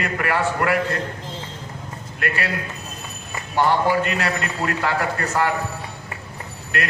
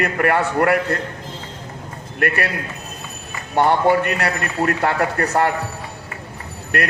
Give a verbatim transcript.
ये प्रयास हो रहे थे, लेकिन महापौर जी ने अपनी पूरी ताकत के साथ डेयरी